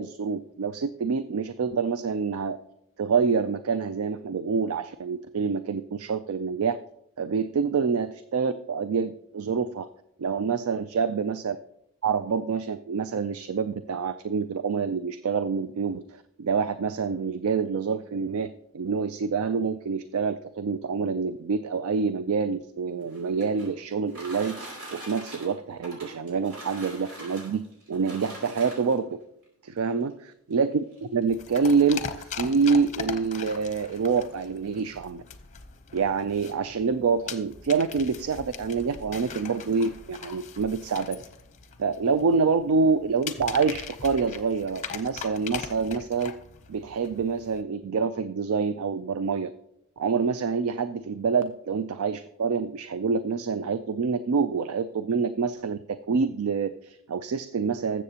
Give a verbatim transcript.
الظروف. لو ست بيت مش هتقدر مثلا انها تغير مكانها زي ما احنا بنقول، عشان تغيير المكان يكون شرط للنجاح، فبتقدر انها تشتغل في اضيق ظروفها. لو مثلا شاب مثلا، اعرف برضه مثلا مثلا الشباب بتاع خدمه العملاء اللي بيشتغلوا من البيوت، ده واحد مثلا مش قادر لظرف ما ان هو يسيب اهله، ممكن يشتغل في خدمه عملاء من البيت او اي مجال في مجال الشغل الاونلاين، وفي نفس الوقت هيبقى شغال ومحقق دخل مادي ونجاح في حياته برضه. انت فاهمه؟ لكن احنا بنتكلم في ال- الواقع اللي بنعيشه عامه. يعني عشان نبقى واضحين، في اماكن بتساعدك على النجاح واماكن برضه ايه يعني ما بتساعدكش. فلو قلنا برضو لو انت عايش في قرية صغيرة، او مثلا مثلا مثلا بتحب مثلا الجرافيك ديزاين او البرمجة، عمر مثلا اي حد في البلد لو انت عايش في قرية مش هيقول لك مثلا هيطلب منك لوجو، ولا هيطلب منك مثلا تكويد ل... او سيستم مثلا